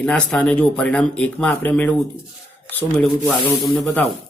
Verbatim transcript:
એના સ્થાને જો પરિણામ એકમાં આપણે મેળવવું હતું, શું મેળવવું હતું આગળ હું તમને બતાવું.